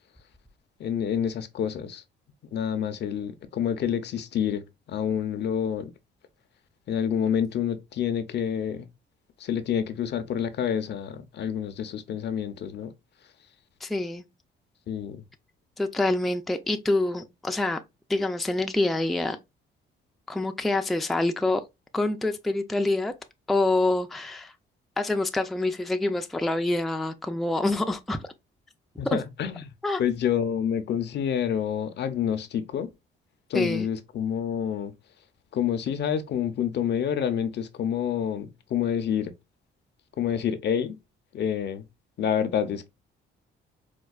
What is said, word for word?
en, en esas cosas. Nada más el, como que el existir aún lo, en algún momento uno tiene que, se le tiene que cruzar por la cabeza algunos de esos pensamientos, ¿no? Sí, Sí. totalmente. Y tú, o sea, digamos en el día a día, ¿cómo que haces algo con tu espiritualidad? ¿O hacemos caso omiso y seguimos por la vida como vamos? Pues yo me considero agnóstico, entonces Sí, es como, como si sabes, como un punto medio, realmente es como, como decir, como decir, hey, la verdad es